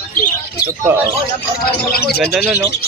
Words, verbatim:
Ito pa, oh. Ganda nun, no?